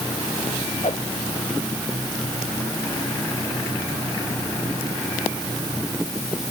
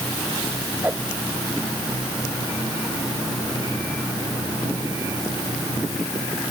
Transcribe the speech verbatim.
(no speech)